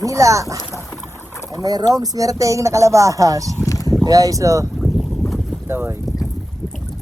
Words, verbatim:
Nila. Mayroong smerteng nakalabas. Guys, so. Ito boy.